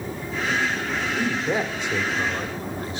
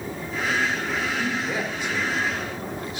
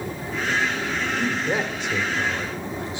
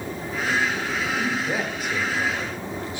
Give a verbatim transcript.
That's it.